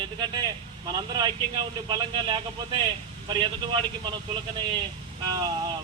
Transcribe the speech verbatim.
ఎందుకంటే మనందరం ఐక్యంగా ఉండి బలంగా లేకపోతే మరి ఎదుటివాడికి మనం తులకనే